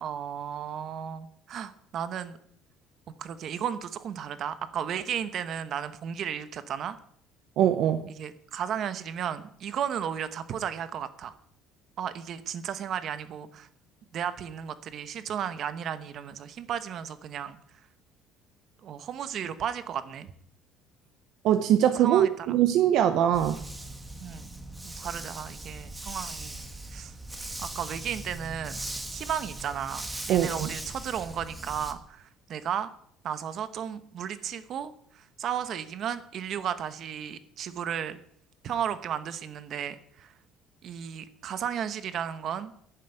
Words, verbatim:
어, 헉, 나는, 어, 그러게. 이건 또 조금 다르다. 아까 외계인 때는 나는 봉기를 일으켰잖아? 어, 어. 이게 가상현실이면 이거는 오히려 자포자기 할 것 같아. 아, 이게 진짜 생활이 아니고 내 앞에 있는 것들이 실존하는 게 아니라니 이러면서 힘 빠지면서 그냥 어, 허무주의로 빠질 것 같네. 어, 진짜 그건 상황에 따라. 좀 신기하다. 음, 다르잖아. 이게 상황이. 아까 외계인 때는 희망이 있잖아. 얘네가 어, 우리를 쳐들어온 거니까 내가 나서서 좀 물리치고 싸워서 이기면 인류가 다시 지구를 평화롭게 만들 수 있는데 이 가상현실이라는 건